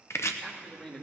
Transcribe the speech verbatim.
actively